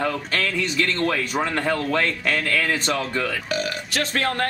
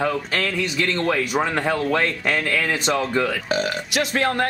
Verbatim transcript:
Hope, and he's getting away. He's running the hell away, and, and it's all good. Uh, just beyond that,